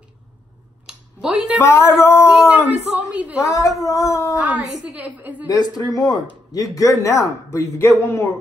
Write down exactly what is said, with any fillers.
Boy, you never, Five wrongs. You never told me this. Five wrongs. All right, is it, is it, There's three more. You're good now, but if you get one more.